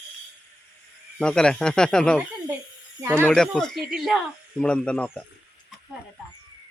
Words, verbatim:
നോക്കല്ലേ ഒന്നുകൂടി നമ്മളെന്താ നോക്കാം.